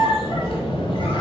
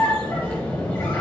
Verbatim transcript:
(no speech)